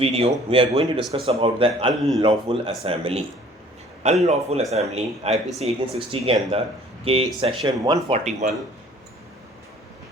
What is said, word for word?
video we are going to discuss about the unlawful assembly. Unlawful assembly I P C eighteen sixty के अंदर के section one forty-one